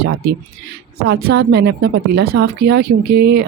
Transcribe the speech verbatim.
जाती। साथ साथ मैंने अपना पतीला साफ़ किया क्योंकि